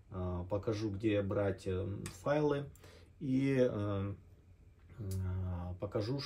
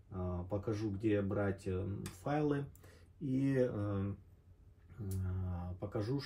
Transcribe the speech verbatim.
покажу, где брать файлы, и покажу,